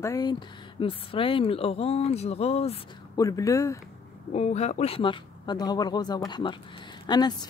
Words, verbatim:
من الصفرين، من الاورانج، الغوز والبلو والحمر. هذا هو الغوز هو الحمر. انا